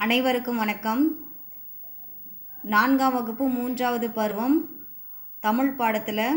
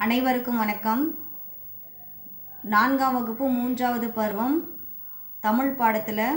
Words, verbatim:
அனைவருக்கும் வணக்கம். நான்காம் வகுப்பு மூன்றாவது பருவம் தமிழ் பாடத்தில்